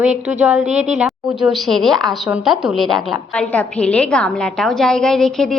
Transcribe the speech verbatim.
একটু জল দিয়ে দিলাম। পুজো সেরে আসনটা তুলে রাখলাম, জলটা ফেলে গামলাটাও জায়গায় রেখে দিলাম।